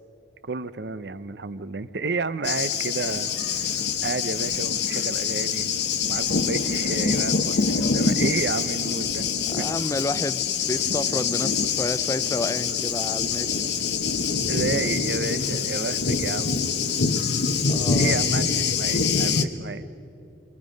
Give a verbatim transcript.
كله تمام يا عم، الحمد لله. انت ايه يا عم قاعد كده؟ قاعد يا باشا ومشغل اغاني مع كوبايه الشاي بقى تبص في السما، ايه يا عم المود ده؟ يا عم الواحد بيستفرد بنفسه شوية شوية روقان كده على الماشي. رايق يا باشا، يا بختك يا عم. ايه يا اه. عم قاعد تسمع ايه؟ قاعد تسمع ايه؟